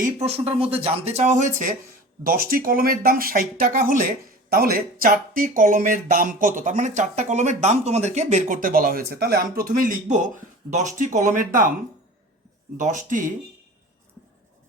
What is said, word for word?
এই প্রশ্নটার মধ্যে জানতে চাওয়া হয়েছে দশটি কলমের দাম ষাট টাকা হলে তাহলে চারটি কলমের দাম কত, তার মানে চারটা কলমের দাম তোমাদেরকে বের করতে বলা হয়েছে। তাহলে আমি প্রথমেই লিখব দশটি কলমের দাম, দশটি